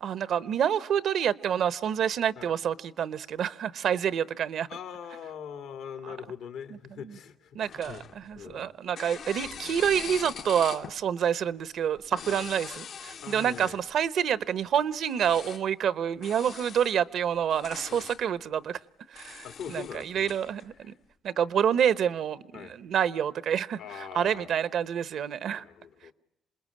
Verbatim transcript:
あ、なんかミラノ風ドリアってものは存在しないってはい。噂を聞いたんですけど、サイゼリヤとかには。ああ、なるほどね。なんかなんか、そう、なんか、えり黄色いリゾットは存在するんですけど、サフランライス。あ、でもなんかそのはいはい。サイゼリヤとか日本人が思い浮かぶミラノ風ドリアというものはなんか創作物だとか、あ、そうなんそうなんですね。かいろいろ、なんかボロネーゼもはい。ないよとかいう、あれみたいなあ感じですよね。あ、なるほど。